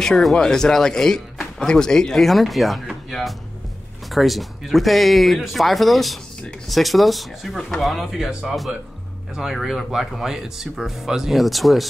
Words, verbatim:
Sure, what is it at like eight? I think it was eight, yeah, eight hundred. Yeah. Yeah. Crazy. We paid five for those. Six. Six for those. Yeah. Super cool. I don't know if you guys saw, but it's not like a regular black and white. It's super fuzzy. Yeah, the twist.